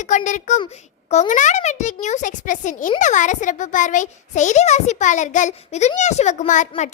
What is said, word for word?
கொண்டிருக்கும் Konganadu matric news எக்ஸ்பிரஸின் இந்த வார சிறப்பு பார்வை செய்தி வாசிப்பாளர்கள் விதுன்யா சிவகுமார் மற்றும்